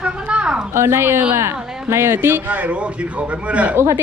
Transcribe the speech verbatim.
เออไรเออว่ะไรเออที่ โอ้